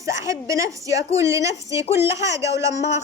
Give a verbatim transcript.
احب نفسي واكون لنفسي كل حاجة، ولما